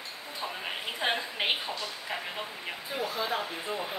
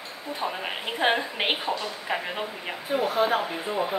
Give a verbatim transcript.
不同的奶，你可能每一口都感觉都不一样。就我喝到，比如说我喝